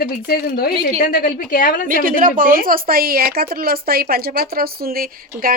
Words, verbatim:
Big size ఉందో ఈ set అంతా కలిపి కేవలం మీకు ఇందులో బౌల్స్ వస్తాయి, ఏకాత్రలు వస్తాయి, పంచపాత్ర వస్తుంది.